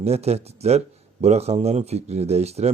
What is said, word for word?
Ne tehditler bırakanların fikrini değiştiren